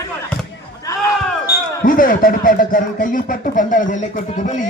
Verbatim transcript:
இது தடுப்பாட்டக்காரன் கையில் பட்டு பந்தானது எல்லைக்கோட்டுக்கு வெளியே